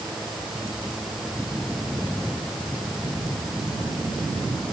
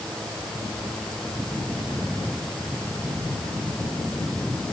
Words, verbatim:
(no speech)